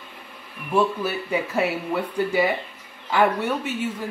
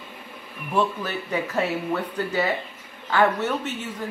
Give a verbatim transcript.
booklet that came with the deck. I will be using